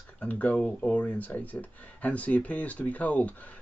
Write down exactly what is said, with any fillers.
and goal orientated, hence he appears to be cold.